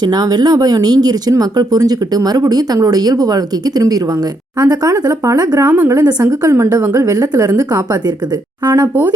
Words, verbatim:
நான் வெள்ள அபாயம் நீங்கிருச்சுன்னு மக்கள் புரிஞ்சுக்கிட்டு மறுபடியும் தங்களோட இயல்பு வாழ்க்கைக்கு திரும்பிடுவாங்க. அந்த காலத்துல பல கிராமங்கள் இந்த சங்குக்கல் மண்டபங்கள் வெள்ளத்துல இருந்து காப்பாத்திருக்குது. ஆனா போதிய